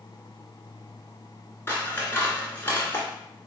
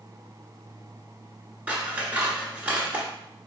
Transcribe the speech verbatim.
(no speech)